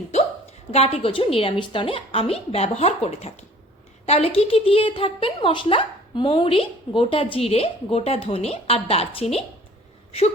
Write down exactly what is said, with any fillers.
কিন্তু গাঁটি কচুর নিরামিষ স্তনে আমি ব্যবহার করে থাকি। তাহলে কি কি দিয়ে থাকবেন মশলা? মৌরি, গোটা জিরে, গোটা ধনে আর দারচিনি,